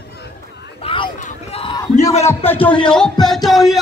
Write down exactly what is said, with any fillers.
Như vậy là Petro Hiếu, Petro Hiếu